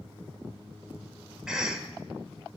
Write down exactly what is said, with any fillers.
(no speech)